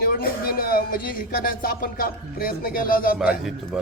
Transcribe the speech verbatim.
निवडणूक बिन म्हणजे हे करण्याचा आपण का प्रयत्न केला जात नाही.